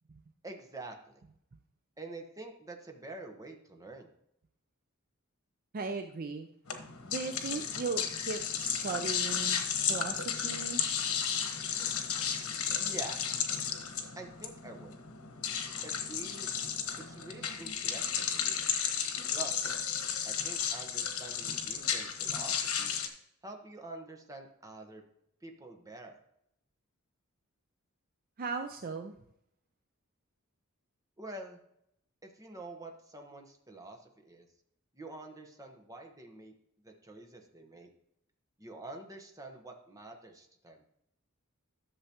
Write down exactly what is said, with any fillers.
Exactly. And I think that's a better way to learn. I agree. Do you think you'll keep studying philosophy? Yeah, I think I will. It is, it's really interesting to me. Plus, I think understanding different philosophies help you understand other people better. How so? Well, if you know what someone's philosophy is, you understand why they make the choices they make. You understand what matters to them.